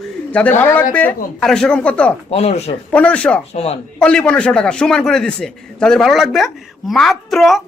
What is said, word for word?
যাদের ভালো লাগবে আড়াইশো কম কত পনেরোশো পনেরোশো সমান অনলি পনেরোশো টাকা সমান করে দিছে। যাদের ভালো লাগবে মাত্র